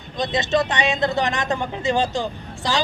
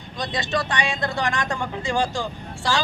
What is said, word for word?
ಇವತ್ತೆಷ್ಟೋ ತಾಯಂದ್ರದ್ದು ಅನಾಥ ಮಕ್ಕಳದ್ದು ಇವತ್ತು ಸಾವು